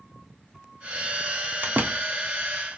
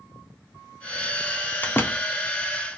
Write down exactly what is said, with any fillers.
(no speech)